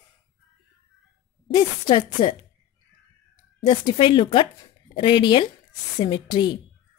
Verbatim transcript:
this structure. Just if I look at radial symmetry.